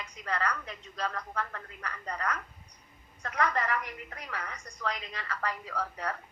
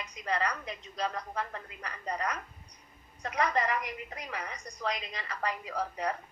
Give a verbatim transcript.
koleksi barang dan juga melakukan penerimaan barang. Setelah barang yang diterima sesuai dengan apa yang diorder,